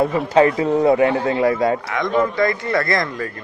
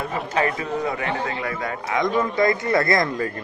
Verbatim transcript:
Album title or anything like that? Album title again, like